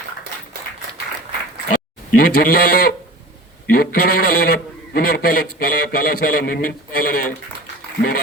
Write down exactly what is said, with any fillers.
ఈ జిల్లాలో ఎక్కడ కూడా లేని జూనియర్ కాలేజ్ కళా కళాశాల నిర్మించుకోవాలని